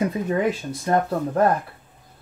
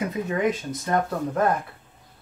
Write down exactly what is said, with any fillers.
configuration snapped on the back.